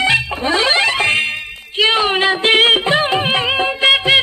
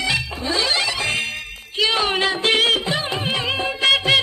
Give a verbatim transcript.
क्यों न दिल